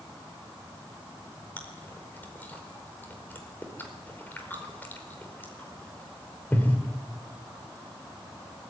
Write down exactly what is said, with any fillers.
(no speech)